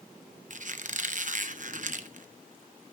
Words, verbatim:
(no speech)